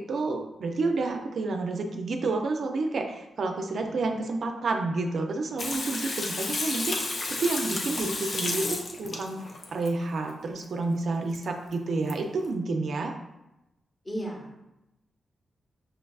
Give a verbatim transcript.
Itu berarti udah aku kehilangan rezeki gitu. Aku tuh selalu pikir kayak, kalau aku istirahat kehilangan kesempatan gitu. Aku tuh selalu mikir gitu, makanya kayak mungkin itu yang bikin diriku sendiri tuh kurang rehat, terus kurang bisa reset gitu ya, itu mungkin ya? Iya.